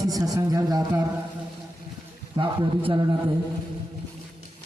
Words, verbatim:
सत्संग झाला जातात वा परिचालनात